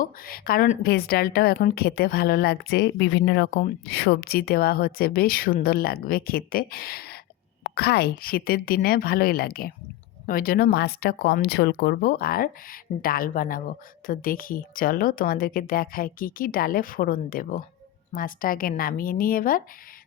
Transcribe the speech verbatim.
কারণ ভেজ ডালটাও এখন খেতে ভালো লাগছে, বিভিন্ন রকম সবজি দেওয়া হচ্ছে, বেশ সুন্দর লাগবে খেতে। খাই শীতের দিনে ভালোই লাগে, ওই জন্য মাছটা কম ঝোল করব আর ডাল বানাবো। তো দেখি চলো তোমাদেরকে দেখাই কি কি ডালে ফোড়ন দেব। মাছটা আগে নামিয়ে নিই এবার,